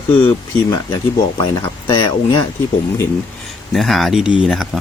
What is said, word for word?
คือพิมพ์อะอย่างที่บอกไปนะครับแต่องค์เนี้ยที่ผมเห็นเนื้อหาดีๆนะครับ